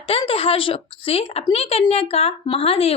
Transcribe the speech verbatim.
अत्यंत हर्ष से अपनी कन्या का महादेव